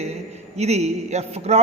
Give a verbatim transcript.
ఇది F cross